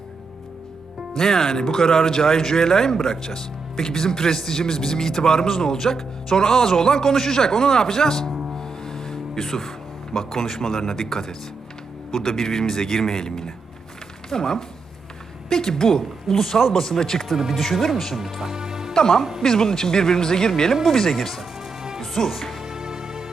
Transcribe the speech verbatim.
Ne yani? Bu kararı cahil cühelaya mı bırakacağız? Peki bizim prestijimiz, bizim itibarımız ne olacak? Sonra ağzı olan konuşacak. Onu ne yapacağız? Yusuf, bak konuşmalarına dikkat et. Burada birbirimize girmeyelim yine. Tamam. Peki bu ulusal basına çıktığını bir düşünür müsün lütfen? Tamam, biz bunun için birbirimize girmeyelim, bu bize girsin. Yusuf.